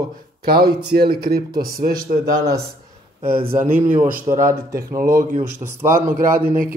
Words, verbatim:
kao i cijeli kripto, sve što je danas zanimljivo, što radi tehnologiju, što stvarno gradi neki